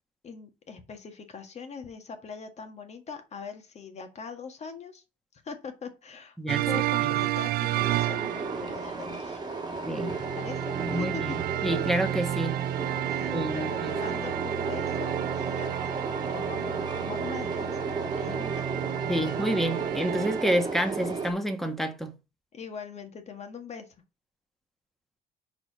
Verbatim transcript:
in- especificaciones de esa playa tan bonita, a ver si de acá a dos años Ya puedo sí. concretar y conocer la totalidad de México. Sí, ¿Te parece? muy bien. Sí, claro que sí. Sí, Bueno, me pues encantó. Es una forma de pensar increíble. sí, muy bien. Entonces que descanses, estamos en contacto. Igualmente, te mando un beso.